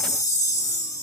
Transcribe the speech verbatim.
(no speech)